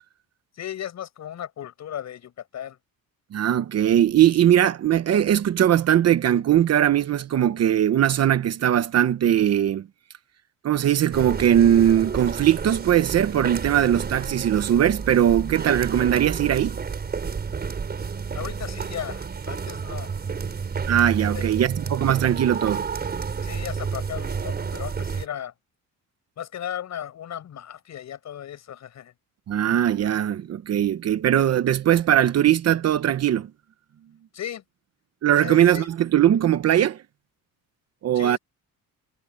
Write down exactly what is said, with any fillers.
Sí, ya es más como una cultura de Yucatán. Ah, ok. Y, y mira, me, he he escuchado bastante de Cancún, que ahora mismo es como que una zona que está bastante, ¿cómo se dice? Como que en conflictos puede ser por el tema de los taxis y los Ubers, pero ¿qué tal? ¿Recomendarías ir ahí? Ahorita sí ya, antes no. Ah, ya, ok. Ya está un poco más tranquilo todo. Sí, ya se aplacaron un poco, pero antes sí era más que nada una, una mafia, ya todo eso. Ah, ya, ok, ok. Pero después para el turista todo tranquilo. Sí, ¿Lo sí, recomiendas sí, más que Tulum como playa? ¿O sí.